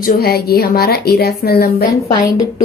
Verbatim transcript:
जो है ये हमारा इरेशनल नंबर। फाइंड